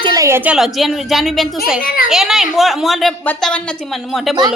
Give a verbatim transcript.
લઈએ. ચલો જાનવીબેન તું સહી એ નહીં મોઢે બતાવવાનું નથી મને મોઢે બોલો.